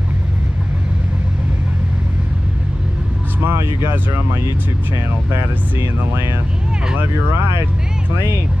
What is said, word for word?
Smile, you guys are on my YouTube channel. Bad at Seeing the Land. Yeah. I love your ride. Thanks. Clean.